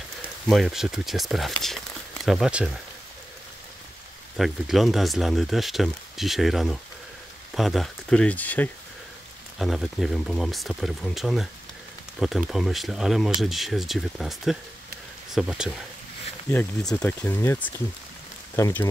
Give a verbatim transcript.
moje przeczucie sprawdzi. Zobaczymy. Tak wygląda, zlany deszczem. Dzisiaj rano pada. Który jest dzisiaj? A nawet nie wiem, bo mam stoper włączony. Potem pomyślę, ale może dzisiaj jest dziewiętnasty? Zobaczymy. Jak widzę takie niecki, tam gdzie